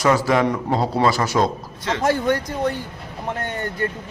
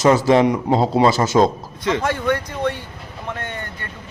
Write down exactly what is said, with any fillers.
আশ্বাস দেন মহকুমা শাসক। সাফাই হয়েছে ওই মানে যেটুকু